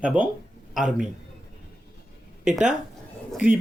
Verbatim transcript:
এবং আর্মি। এটা